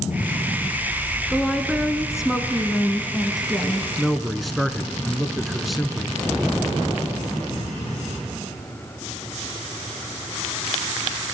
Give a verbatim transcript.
The library, smoking room, and den. Melbury started and looked at her simply.